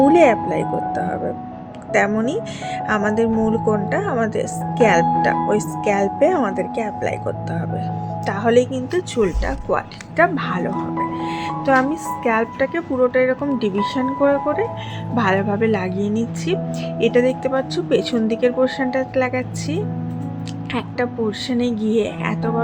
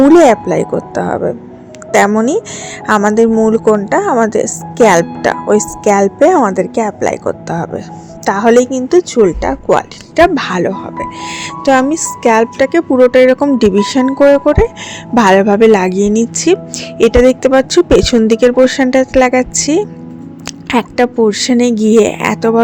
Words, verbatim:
মূলে অ্যাপ্লাই করতে হবে। তেমনি আমাদের মূল কোনটা, আমাদের স্ক্যাল্পটা, ওই স্ক্যাল্পে আমাদেরকে অ্যাপ্লাই করতে হবে, তাহলে কিন্তু চুলটা কোয়ালিটিটা ভালো হবে। তো আমি স্ক্যাল্পটাকে পুরোটা এরকম ডিভিশন করে করে ভালোভাবে লাগিয়ে নিচ্ছি। এটা দেখতে পাচ্ছ পেছন দিকের পোর্শনটা লাগাচ্ছি, একটা পোর্শনে গিয়ে এত বড়